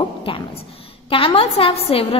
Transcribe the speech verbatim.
Camels. Camels have several